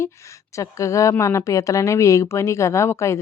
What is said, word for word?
చక్కగా మన పీతలు అనేవి వేగిపోయినాయి కదా. ఒక ఐదు